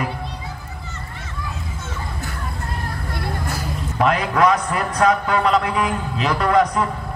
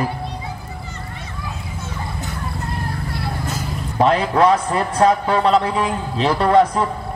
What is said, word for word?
Baik, wasit satu malam ini yaitu wasit